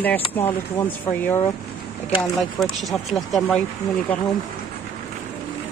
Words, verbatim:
They're small little ones for a euro. Again, like bricks, you'd have to let them ripen when you get home.